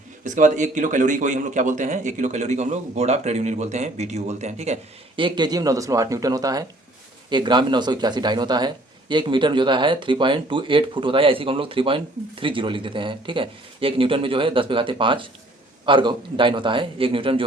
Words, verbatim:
इसके बाद एक किलो कैलोरी को ही हम लोग क्या बोलते हैं, एक किलो कैलोरी को हम लोग बोर्ड ऑफ ट्रेड यूनिट बोलते हैं, बीटीयू बोलते हैं, ठीक है। एक के जी में नौ दशमलव आठ न्यूटन होता है, एक ग्राम में नौ सौ इक्यासी डाइन होता है, एक मीटर में जो होता है three point two eight foot होता है, ऐसी को हम लोग थ्री पॉइंट थ्री जीरो लिख देते हैं, ठीक है। एक न्यूटन में जो है दस पे घाते पाँच अर्ग डाइन होता है, एक न्यूटन जो